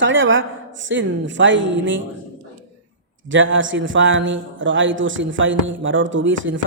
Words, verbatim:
Tanya apa? Sinfaini. Ja'a sinfani, ra'aitu sinfaini, marartu bi sinfaini.